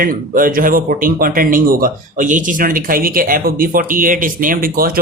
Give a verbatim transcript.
जो है वो प्रोटीन कंटेंट नहीं होगा। और यही चीज़ उन्होंने दिखाई हुई कि apo B forty eight is named because